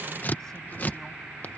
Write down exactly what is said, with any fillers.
Cette question